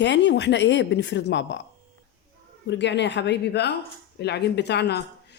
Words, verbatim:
تاني واحنا ايه بنفرد مع بعض. ورجعنا يا حبايبي بقى العجين بتاعنا